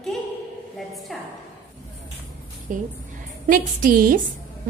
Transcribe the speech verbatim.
Okay, let's start. Okay. Next is